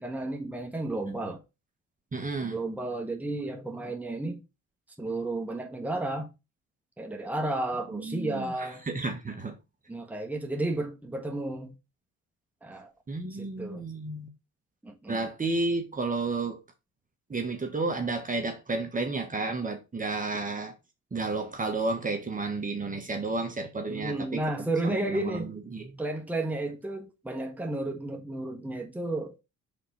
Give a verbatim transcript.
karena ini kebanyakan global. Mm-hmm. Global, jadi yang pemainnya ini seluruh banyak negara, kayak dari Arab, Rusia, nah kayak gitu. Jadi ber, bertemu nah, hmm. situ. Berarti kalau game itu tuh ada kayak klan-klannya kan, buat nggak nggak lokal doang kayak cuman di Indonesia doang servernya. Hmm, tapi nah serunya kayak gini, klan-klannya itu banyak kan nurut nurutnya itu